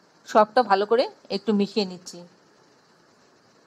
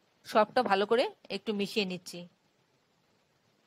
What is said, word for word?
সবটা ভালো করে একটু মিশিয়ে নিচ্ছি।